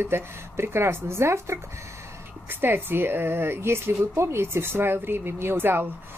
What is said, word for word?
Это прекрасный завтрак. Кстати, если вы помните, в свое время мне писал